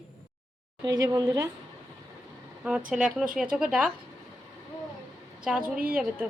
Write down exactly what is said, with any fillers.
এই যে বন্ধুরা, আমার ছেলে এখনো শুয়ে আছে, ওকে ডাক, চা জুড়িয়ে যাবে তো।